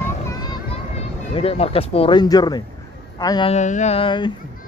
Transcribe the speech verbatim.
Ini kayak markas Power Ranger nih. Ay ay ay ay.